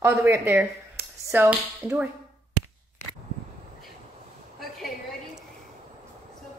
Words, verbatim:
all the way up there. So enjoy. Okay, ready? So